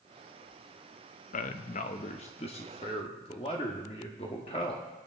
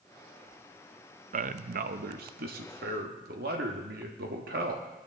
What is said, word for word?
And now there's this affair of the letter to me at the hotel.